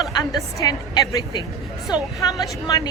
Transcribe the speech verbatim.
understand everything. So how much money